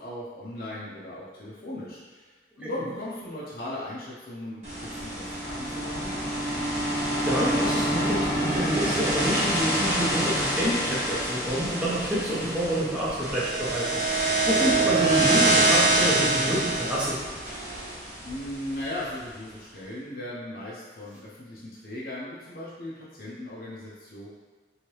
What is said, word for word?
auch online oder auch telefonisch. Okay. Dort bekommst du neutrale Einschätzungen. Und dann Tipps und Formen und Art zu Rechtsbereichen. Wo findet man so die wirklich verlassen? Naja, also diese Stellen werden meist von öffentlichen Trägern, wie zum Beispiel Patientenorganisationen